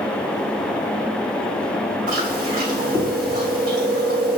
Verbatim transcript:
(no speech)